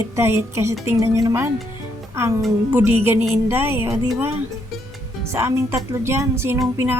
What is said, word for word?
Diet kasi tingnan nyo naman ang budiga ni Inday, o di ba? Sa aming tatlo dyan, sinong pinaka